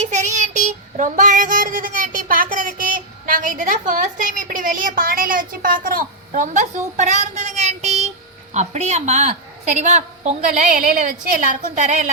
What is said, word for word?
சரி ஆண்டி, ரொம்ப அழகா இருந்ததுங்க ஆண்டி பாக்குறதுக்கு. நாங்க இதுதான் ஃபர்ஸ்ட் டைம் இப்படி வெளிய பானையில வச்சு பாக்குறோம். ரொம்ப சூப்பரா இருந்ததுங்க ஆண்டி. அப்படியாம்மா? சரி வா, பொங்கலை இலையில வச்சு எல்லாருக்கும் தர.